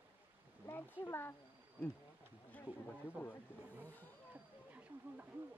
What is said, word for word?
能吃吗？嗯，吃吧，吃吧。他上头拦我。